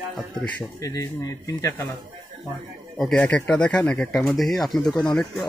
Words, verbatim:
আটত্রিশশো। এই যে তিনটা কালার। ওকে, এক একটা দেখান, এক একটা আমরা দেখি। আপনার দোকানে অনেক